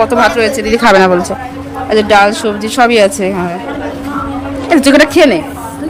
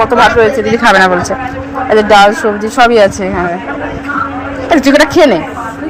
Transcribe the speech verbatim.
কত ভাত রয়েছে, দিদি খাবে না বলছে। আচ্ছা ডাল সবজি সবই আছে এখানে, যেটা খেয়ে নে।